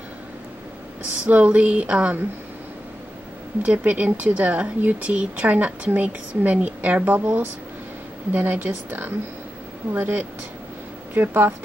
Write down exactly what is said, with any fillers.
slowly um, dip it into the U T. Try not to make many air bubbles, and then I just um, let it drip off